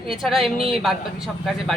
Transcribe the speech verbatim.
এছাড়া এমনি বাদ বাকি সব কাজে